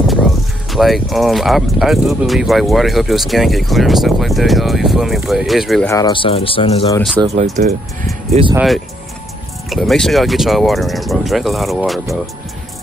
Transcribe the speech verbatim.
bro. Like, um, I, I do believe, like, water help your skin get clear and stuff like that, y'all, you feel me? But it's really hot outside, the sun is out and stuff like that. It's hot, but make sure y'all get y'all water in, bro. Drink a lot of water, bro.